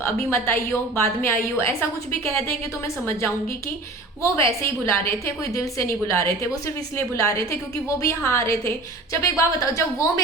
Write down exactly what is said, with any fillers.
अभी मत आइयो, बाद में आइयो, ऐसा कुछ भी कह देंगे तो मैं समझ जाऊंगी कि वो वैसे ही बुला रहे थे, कोई दिल से नहीं बुला रहे थे, वो सिर्फ इसलिए बुला रहे थे क्योंकि वो भी यहाँ आ रहे थे। जब एक बात बताओ, जब वो